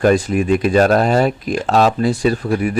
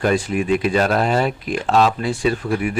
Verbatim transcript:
इसलिए दे के जा रहा है कि आपने सिर्फ खरीदे